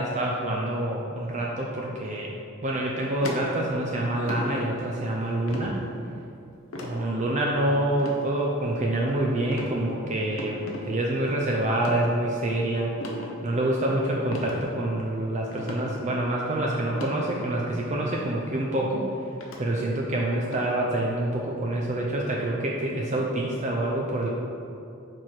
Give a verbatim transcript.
Estaba jugando un rato porque, bueno, yo tengo dos gatas, una se llama Lana y otra se llama Luna. Con Luna no puedo congeniar muy bien, como que ella es muy reservada, es muy seria, no le gusta mucho el contacto con las personas, bueno, más con las que no conoce, con las que sí conoce como que un poco, pero siento que aún está batallando un poco con eso. De hecho, hasta creo que es autista o algo por el,